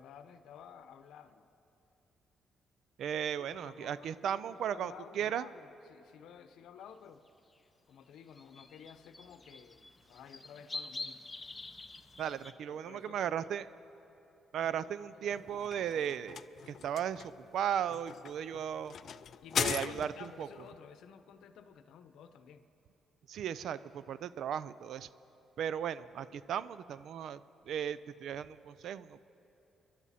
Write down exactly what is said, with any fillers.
Necesitaba hablar. Eh, bueno, aquí, aquí estamos para cuando tú quieras. Sí, sí, lo he, sí lo he hablado, pero como te digo, no, no quería hacer como que, ay, otra vez con lo mismo. Dale, tranquilo. Bueno, que me agarraste, me agarraste en un tiempo de, de, de que estaba desocupado y pude yo y eh, ayudarte un poco. A veces no contesta porque estamos ocupados también. Sí, exacto, por parte del trabajo y todo eso. Pero bueno, aquí estamos, te, estamos, eh, te estoy dando un consejo, ¿no?